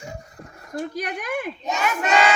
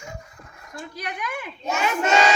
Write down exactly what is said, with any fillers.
शुरू किया जाए?